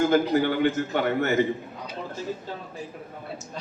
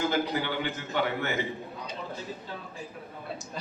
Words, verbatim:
നിങ്ങൾ വിളിച്ച് പറയുന്നതായിരിക്കും.